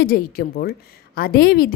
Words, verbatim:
ജയിക്കുമ്പോൾ അതേ വിധി